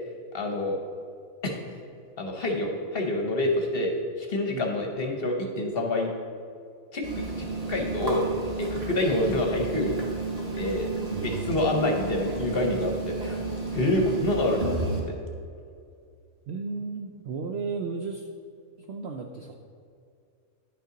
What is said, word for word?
あのあの配慮配慮の例として試験時間の延長 いってんさん 倍チェックチェック回答を拡大能力の配布、えー、別室の案内みたいないう概念があってえー、こんなのあるんだと思って。えー、俺むずそんなんだってさ